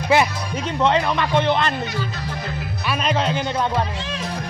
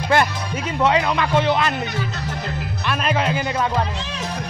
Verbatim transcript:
Beh, iki mboke omah koyokan iki. Anake koyo ngene kelakuane.